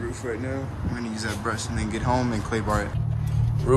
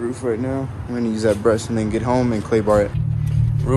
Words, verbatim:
Roof right now. I'm gonna use that brush and then get home and clay bar it.